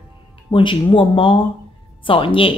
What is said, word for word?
Muốn chỉ mùa mò, gió nhẹ